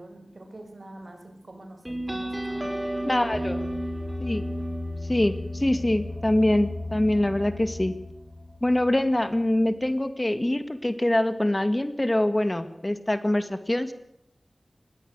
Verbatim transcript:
Creo que es nada más en cómo nos sentimos. Claro, sí, sí, sí, sí, también, también, la verdad que sí. Bueno, Brenda, mm, me tengo que ir porque he quedado con alguien, pero bueno, esta conversación